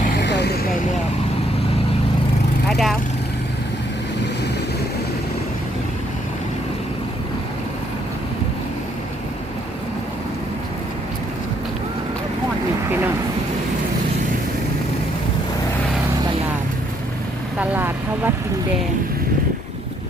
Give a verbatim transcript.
Nó rồi được này nhiều. Ada.พี่น้องตลาดตลาดทวัดดินแดง